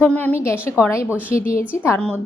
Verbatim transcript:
প্রথমে আমি গ্যাসে কড়াই বসিয়ে দিয়েছি, তার মধ্যে